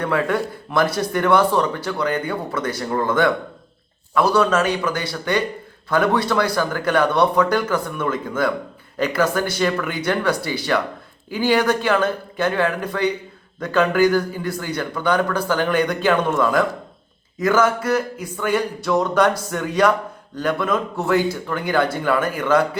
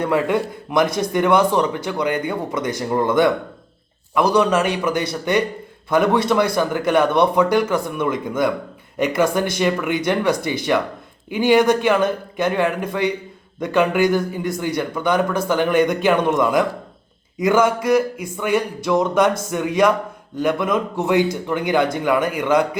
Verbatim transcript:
ായിട്ട് മനുഷ്യ സ്ഥിരവാസം ഉറപ്പിച്ച കുറേയധികം ഭൂപ്രദേശങ്ങളുള്ളത്. അതുകൊണ്ടാണ് ഈ പ്രദേശത്തെ ഫലഭൂയിഷ്ടമായ ചന്ദ്രക്കല അഥവാ ഫെർട്ടൈൽ ക്രസന്റ് എന്ന് വിളിക്കുന്നത്. A crescent shaped region west Asia. ഇനി ഏതൊക്കെയാണ്, can you identify the country in this region? പ്രധാനപ്പെട്ട സ്ഥലങ്ങൾ ഏതൊക്കെയാണെന്നുള്ളതാണ്. Iraq, Israel, Jordan, Syria, Lebanon, Kuwait തുടങ്ങിയ രാജ്യങ്ങളാണ്. ഇറാഖ്,